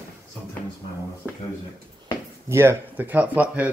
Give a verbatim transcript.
Sometimes might have to close it. Yeah, the cat flap here